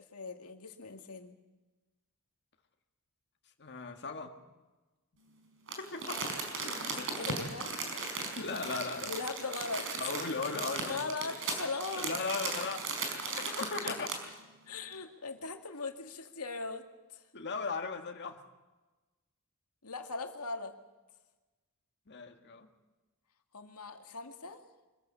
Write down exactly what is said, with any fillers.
في جسم إنسان؟ آه صعبة. لا لا لا لا ده غلط. أقول أقول أقول غلط خلاص. لا لا لا انت حتى ما قلتليش اختيارات. لا ولا عارفها ثانية واحدة. لا خلاص غلط. ماشي اه. هما خمسة